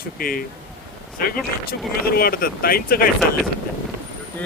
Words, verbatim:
सगळे इच्छुक उमेदवार वाढतात. ताईंचं काय चाललंय सध्या?